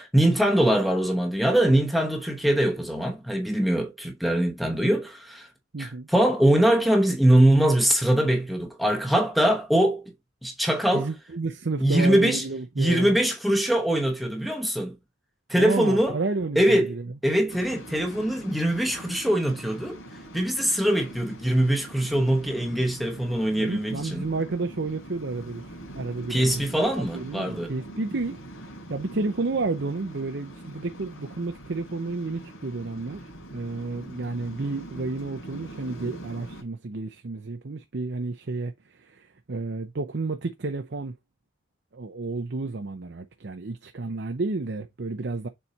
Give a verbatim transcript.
Nintendo'lar var o zaman dünyada da Nintendo Türkiye'de yok o zaman. Hani bilmiyor Türkler Nintendo'yu. Hı hı. Falan oynarken biz inanılmaz bir sırada bekliyorduk. Arka, hatta o çakal Bizim de sınıfta vardı yirmi beş böyle bu program. yirmi beş kuruşa oynatıyordu biliyor musun? Aa, Telefonunu, parayla oynatıyordu bir evet de. evet evet telefonunu yirmi beş kuruşa oynatıyordu. Ve biz de sıra bekliyorduk yirmi beş kuruşa o Nokia Engage telefondan oynayabilmek Lan için. bizim arkadaş oynatıyordu arada bir. Arada bir P S P oynatıyordu. falan mı vardı? P S P değil. Ya bir telefonu vardı onun böyle işte buradaki dokunmatik telefonların yeni çıktığı dönemler. Ee, yani bir rayına oturmuş hani ge- araştırması geliştirmesi yapılmış bir hani şeye e, dokunmatik telefon o- olduğu zamanlar artık yani ilk çıkanlar değil de böyle biraz daha